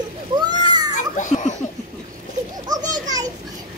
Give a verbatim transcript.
Okay guys,